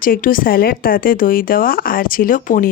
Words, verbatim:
একটু স্যালাড, তাতে দই দেওয়া আর ছিল পনির।